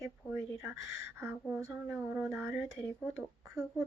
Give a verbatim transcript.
보이리라 하고 성령으로 나를 데리고 크고